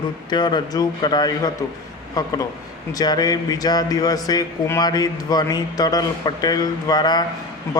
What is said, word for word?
નૃત્ય રજૂ કરાયું હતું. ફકરો: જ્યારે બીજા દિવસે કુમારી ધ્વનિ તરલ પટેલ દ્વારા